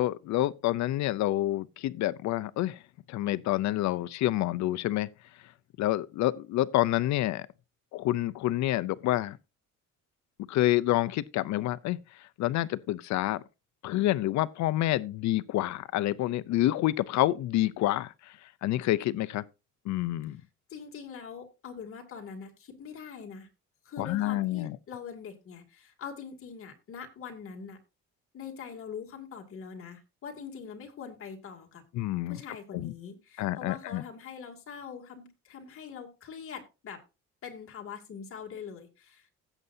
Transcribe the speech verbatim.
แล้วแล้วตอนนั้นเนี่ยเราคิดแบบว่าเฮ้ยทำไมตอนนั้นเราเชื่อหมอดูใช่ไหมแล้วแล้วแล้วตอนนั้นเนี่ยคุณคุณเนี่ยแบบว่าเคยลองคิดกลับไหมว่าเฮ้ยเราน่าจะปรึกษาเพื่อนหรือว่าพ่อแม่ดีกว่าอะไรพวกนี้หรือคุยกับเขาดีกว่าอันนี้เคยคิดไหมครับอืมจริงๆแล้วเอาเป็นว่าตอนนั้นน่ะคิดไม่ได้นะคือว้าด้วยความที่วเราเป็นเด็กไงเอาจริงๆอะณวันนั้นน่ะในใจเรารู้คำตอบอยู่แล้วนะว่าจริงๆเราไม่ควรไปต่อกับอืมผู้ชายครับผมคนนี้อเพราะว่าเขาาๆทำให้เราเศร้าทำทำให้เราเครียดแบบเป็นภาวะซึมเศร้าได้เลย